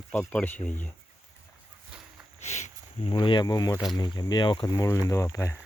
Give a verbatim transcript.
પગ પડશે અહીંયા. મૂળિયા બહુ મોટા નહીં ગયા. બે વખત મૂળની દવા પાય.